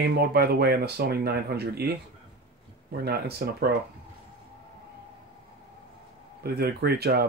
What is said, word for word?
Game mode, by the way, in the Sony nine hundred E. We're not in Cinepro. But he did a great job